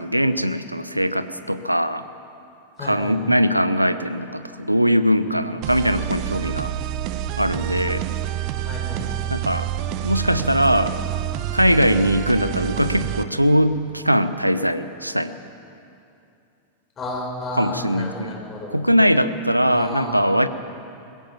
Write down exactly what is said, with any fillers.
現地の生活とか、はい、何考えてるのか、どういう文化なのかみたいなことがあるので、はい、もしかしたら海外に行く長期間滞在したい。ああ、なるほどなるほど。国内だったら